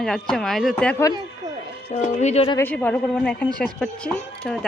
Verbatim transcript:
যাচ্ছে মাছ ধরতে এখন। তো ভিডিওটা বেশি বড় করবো না, এখানে শেষ করছি। তো